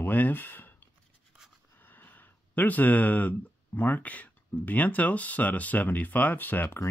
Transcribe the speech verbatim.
wave. There's a Mark Vientos out of seventy-five, sap green.